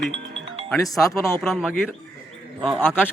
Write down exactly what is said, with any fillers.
आणि सात वरां उपरांत मागीर आकाश